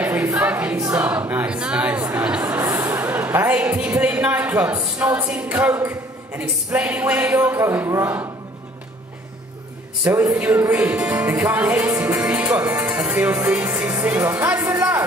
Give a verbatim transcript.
Every fucking song. Nice, nice, nice. I hate people in nightclubs snorting coke and explaining where you're going wrong. So if you agree, they can't hate you. If you've got, and feel free to sing along. Nice and loud.